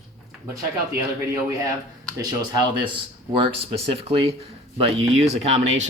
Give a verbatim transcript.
But check out the other video we have that shows how this works specifically. But you use a combination